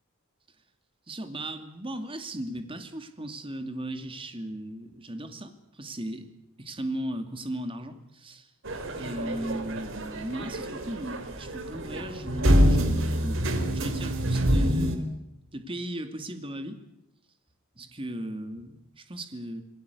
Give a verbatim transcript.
C'est sûr, bah, bon, en vrai, c'est une de mes passions, je pense, euh, de voyager. Je- J'adore ça. Après, c'est extrêmement euh, consommant en argent. Et, euh, mais ouais, c'est trop cool. Je fais plein de voyages. Je, je, je retire le plus de, de pays euh, possible dans ma vie. Parce que euh, je pense que